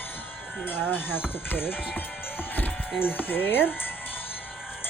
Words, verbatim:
I have to put it in here.